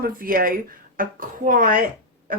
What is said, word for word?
of you are quite